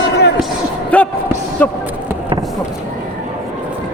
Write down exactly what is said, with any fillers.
Stop! Stop! Stop!